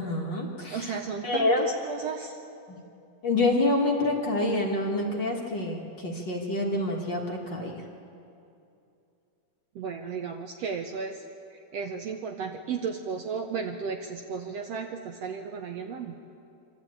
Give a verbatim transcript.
Ajá. O sea, son tantas Eh, cosas. Yo he sido muy precavida, no, no creas que, que sí he sido demasiado precavida. Bueno, digamos que eso es, eso es importante. Y tu esposo, bueno, tu ex esposo ya sabe que estás saliendo con alguien más, ¿no?